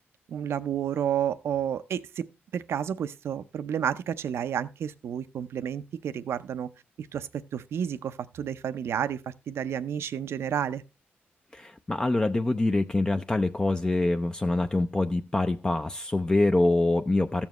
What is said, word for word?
un lavoro o e se per caso questo problematica ce l'hai anche sui complementi che riguardano il tuo aspetto fisico, fatto dai familiari, fatti dagli amici in generale. Ma allora devo dire che in realtà le cose v sono andate un po' di pari passo, ovvero io par